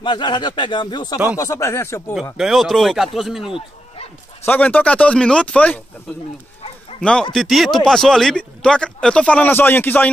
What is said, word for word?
Mas graças a Deus pegamos, viu? Só então, faltou sua presença, seu porra. Ganhou o troco. Foi quatorze minutos. Só aguentou quatorze minutos, foi? quatorze minutos. Não, Titi, tu passou ali. Tu, eu tô falando a zoinha aqui, zoinha.